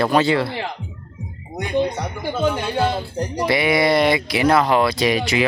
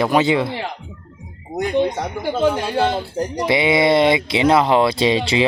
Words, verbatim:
không dư bé cái nó hồ chỉ chủ